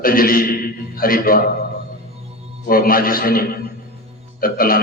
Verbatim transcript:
पतंजलि हरिद्वार व माजी सैनिक दत्त